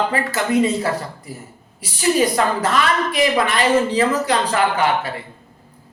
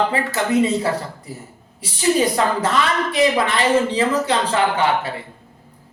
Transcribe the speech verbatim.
Development कभी नहीं कर सकते हैं। इसीलिए संविधान के बनाए हुए नियमों के अनुसार कार्य करें।